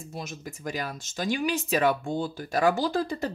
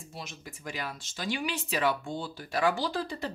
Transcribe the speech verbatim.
может быть вариант, что они вместе работают, а работают это